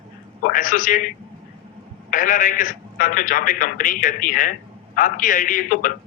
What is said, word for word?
तो एसोसिएट पहला रैंक के साथ में जहाँ पे कंपनी कहती है आपकी आईडी एक तो